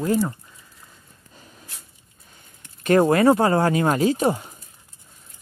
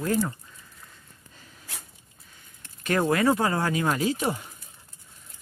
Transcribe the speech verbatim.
Bueno. Qué bueno para los animalitos.